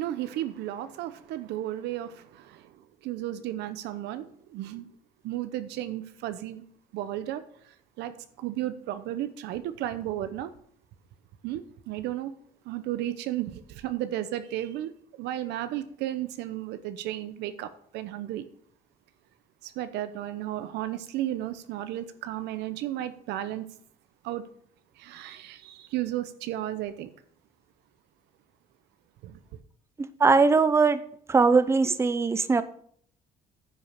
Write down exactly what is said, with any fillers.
No, if he blocks off the doorway of Cusos demands someone move the giant fuzzy boulder, like Scooby would probably try to climb over now. Hmm? I don't know how to reach him from the desert table, while Mabel kills him with a giant wake up when hungry sweater. No, and ho- honestly, you know, Snorla's calm energy might balance out Cuso's cheers, I think. Pyro would probably see Snow